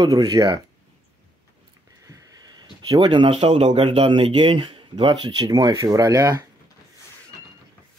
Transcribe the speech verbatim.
Друзья, сегодня настал долгожданный день, двадцать седьмое февраля.